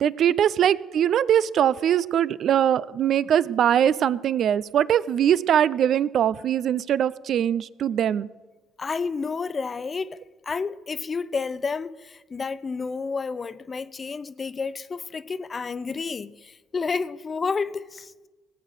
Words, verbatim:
They treat us like, you know, these toffees could uh, make us buy something else. What if we start giving toffees instead of change to them? I know, right? And if you tell them that no, I want my change, they get so freaking angry. Like, what?